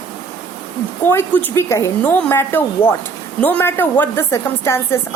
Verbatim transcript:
कोई कुछ भी कहे, no matter what, no matter what the circumstances